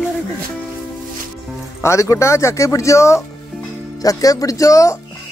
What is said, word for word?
ആദ്യക്കുട്ടാ ചക്കയെ പിടിച്ചോ, ചക്കയെ പിടിച്ചോ.